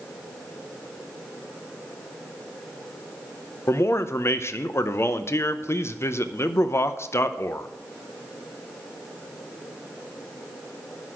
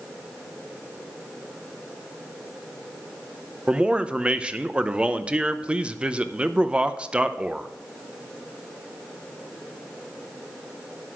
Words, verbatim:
For more information or to volunteer, please visit LibriVox dot org.